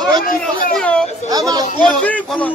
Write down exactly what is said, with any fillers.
ẹ máa kí ọ.